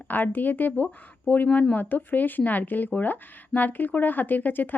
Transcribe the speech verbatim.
আর দিয়ে দেব পরিমাণ মতো ফ্রেশ নারকেল কোড়া। নারকেল কোড়া হাতের কাছে